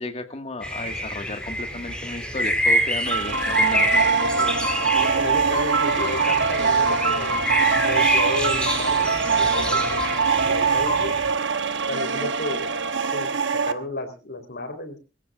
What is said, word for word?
llega como a, a desarrollar completamente una historia, todo queda a medias, más o menos. En ese caso, yo creo que canta la decía del Apocalipsis, también como que pues, sacaron las, las Marvel,